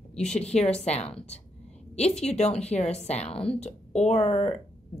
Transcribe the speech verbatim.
you should hear a sound. If you don't hear a sound, or